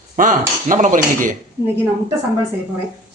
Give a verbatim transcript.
ஆ என்ன பண்ண போறீங்க இன்னைக்கு? இன்னைக்கு நான் முட்டை சம்பல் செய்ய போறேன்.